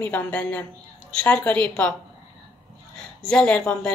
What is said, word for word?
Mi van benne? Sárga répa. Zeller van benne.